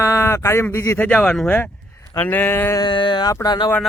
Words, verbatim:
કાયમ બીજી થઈ જવાનું હે અને આપણા નવા